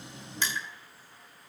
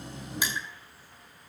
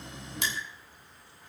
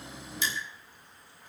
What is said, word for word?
(no speech)